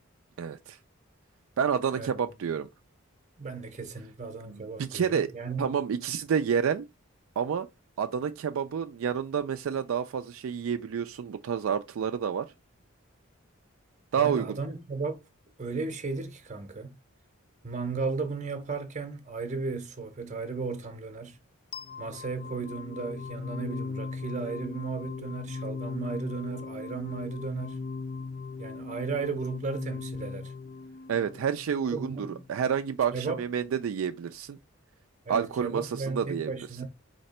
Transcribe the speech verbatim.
Evet. Ben Adana Evet. kebap diyorum. Ben de kesinlikle Adana Bir kebap diyorum. kere Yani tamam ikisi de yerel ama Adana kebabın yanında mesela daha fazla şey yiyebiliyorsun. Bu tarz artıları da var. Daha yani uygun. Adana kebap öyle bir şeydir ki kanka. Mangalda bunu yaparken ayrı bir sohbet, ayrı bir ortam döner. Masaya koyduğunda yanında ne bileyim rakıyla ayrı bir muhabbet döner, şalgamla ayrı döner, ayranla ayrı döner. Yani ayrı ayrı grupları temsil eder. Evet, her şeye O yüzden uygundur. Herhangi bir akşam kebap, yemeğinde de yiyebilirsin. evet Alkol kebap ben masasında da tek başına yiyebilirsin.